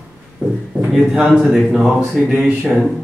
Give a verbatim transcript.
ये ध्यान से देखना, ऑक्सीडेशन